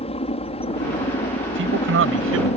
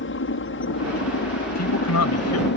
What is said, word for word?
People cannot be killed.